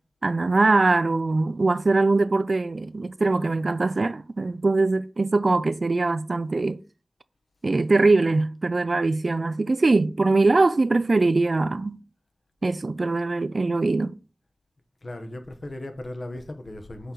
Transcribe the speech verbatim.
a nadar o, o hacer algún deporte extremo que me encanta hacer. Entonces, eso como que sería bastante eh, terrible, perder la visión. Así que sí, por mi lado sí preferiría eso, perder el, el oído. Claro, yo preferiría perder la vista porque yo soy músico.